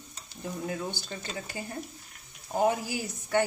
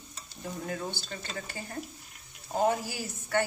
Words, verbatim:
जो हमने रोस्ट करके रखे हैं, और ये इसका